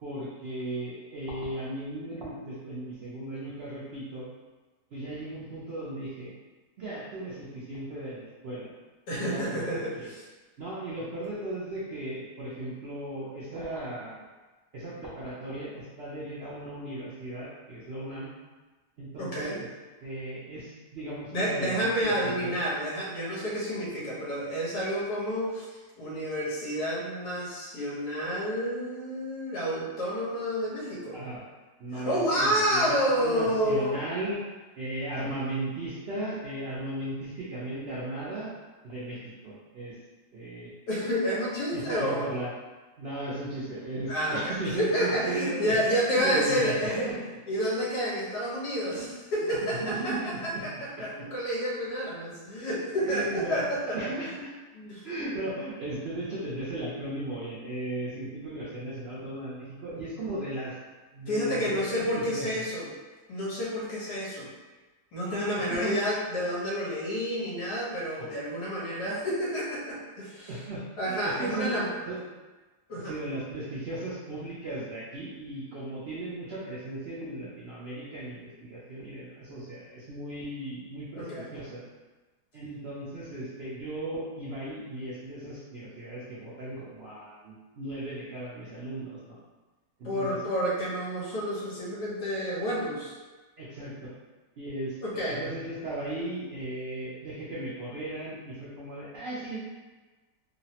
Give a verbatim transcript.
porque eh, a mí en, en- des- en mi segundo año que repito, pues ya llegó un punto donde dije, ya tuve suficiente de la escuela. Ya me urge. No, y lo peor de todo es de que, por ejemplo, esa, esa preparatoria está adherida a una universidad, que es la UNAM. Ok. Entonces, este, es, digamos, un De- déjame proyecto como, adivinar, deja- yo no sé qué significa, pero es algo como Universidad Nacional Autónoma de México. ah, no, ¡Oh, es Universidad wow! Nacional eh, Armamentista, eh, Armamentísticamente Armada de México. Este, ¿Es un y chiste salió por o...? la... No, es un chiste. Ah, Este, ok. Ya, este, ya te iba a decir, mira. eh, ¿y dónde queda? ¿En Estados Unidos? Un colegio con armas. No. No, este, de hecho es el acrónimo bien, eh, significa Universidad Nacional Autónoma de México y es como de las de Fíjate las que no sé mejores por qué sé universidades. eso. No sé por qué sé eso. No tengo la menor idea de dónde lo leí ni nada, pero de alguna manera. Ajá, es Sí, una de las. son, son, sí, Ajá. de las prestigiosas públicas de aquí y como tienen mucha presencia en Latinoamérica en investigación y demás, o sea, es muy, muy Ok. prestigiosa. Entonces, este, yo iba ahí y es de esas universidades que votan como a nueve de cada diez alumnos, ¿no? Por, Entonces, porque no son lo suficientemente buenos. exacto. Y Ok. este, entonces yo estaba ahí, eh, dejé que me corrieran y fue como de, ah, sí,